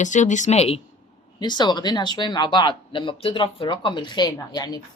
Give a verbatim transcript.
يصير دي اسمها ايه؟ لسه واخدينها شويه مع بعض لما بتضرب في رقم الخانه، يعني